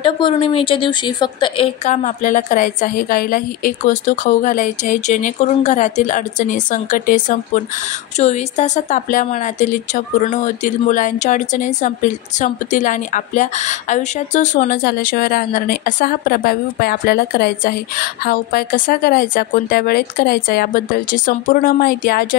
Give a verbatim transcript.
वटपौर्णिमेच्या दिवशी फक्त एक काम आपल्याला करायचं आहे. गाईला ही एक वस्तू खाऊ घालायची आहे, जेणेकरून घरातील अडचणी, संकटे संपून चोवीस तासात आपल्या मनातील इच्छा पूर्ण होतील, मुलांच्या अडचणी संपतील संपतील आणि आपल्या आयुष्याचं सोनं झाल्याशिवाय राहणार नाही. असा हा प्रभावी उपाय आपल्याला करायचा आहे. हा उपाय कसा करायचा, कोणत्या वेळेत करायचा याबद्दलची संपूर्ण माहिती आज